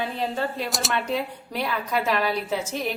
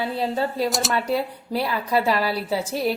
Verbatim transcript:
આની અંદર ફ્લેવર માટે મેં આખા ધાણા લીધા છે, એક